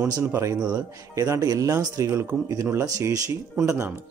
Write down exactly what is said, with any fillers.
Johnson പറയുന്നത് ഏതാണ്ട് എല്ലാ സ്ത്രീകൾക്കും ഇതിനുള്ള ശേഷി ഉണ്ടെന്നാണ്.